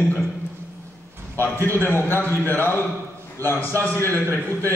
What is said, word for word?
Partidul Democrat Liberal lansa zilele trecute